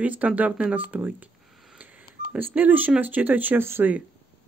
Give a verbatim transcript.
Стандартные настройки. Следующим у нас читать часы.